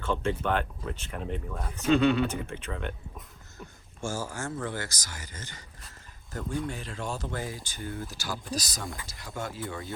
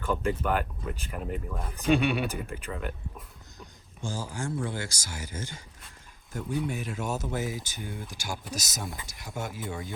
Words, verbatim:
called Big Butt, which kind of made me laugh. So I took a picture of it. Well, I'm really excited that we made it all the way to the top of the summit. How about you? Are you